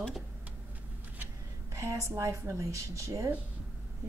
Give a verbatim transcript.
past life relationship.